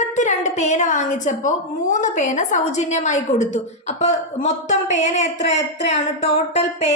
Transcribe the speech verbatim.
ഇരുപത്തിരണ്ട് പേന വാങ്ങിച്ചപ്പോൾ മൂന്ന് പേന സൗജന്യമായി കൊടുത്തു. അപ്പോൾ മൊത്തം പേന എത്ര എത്രയാണ് ടോട്ടൽ പേ